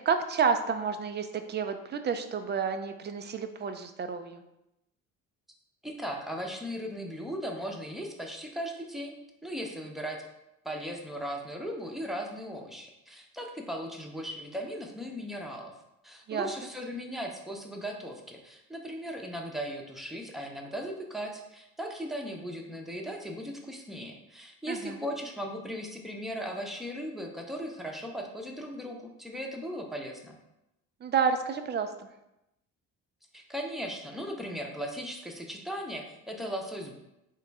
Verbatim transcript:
Как часто можно есть такие вот блюда, чтобы они приносили пользу здоровью? Итак, овощные и рыбные блюда можно есть почти каждый день, ну если выбирать полезную разную рыбу и разные овощи. Так ты получишь больше витаминов, ну и минералов. Лучше Ясно. все же менять способы готовки. Например, иногда ее тушить, а иногда запекать. Так еда не будет надоедать и будет вкуснее. Если Мгм. хочешь, могу привести примеры овощей и рыбы, которые хорошо подходят друг другу. Тебе это было бы полезно? Да, расскажи, пожалуйста. Конечно. Ну, например, классическое сочетание– это лосось